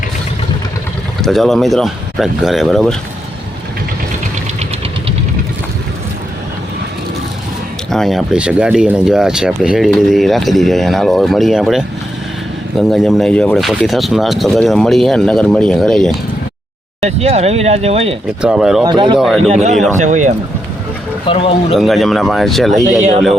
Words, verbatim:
તો ચાલો મિત્રો આપણે ઘરે, બરાબર. હા, અહીંયા આપણી છે ગાડી અને જો આ છે આપણે હેડી લીધી, રાખી દીધી અહીંયા. હાલો હવે મળીએ આપણે ગંગા જમના. જો આપણે ખોટી થશું, નાસ્તો કરીને મળીએ ને નગર મળીએ ઘરે જઈએ. રવિરાજે હોય મિત્રો આપણે રોપ લીધો હોય ડુંગળીનો, ગંગા જમના પાસે છે, લઈ જાય લેવો